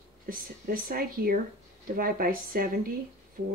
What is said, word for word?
this, this side here, divide by seventy.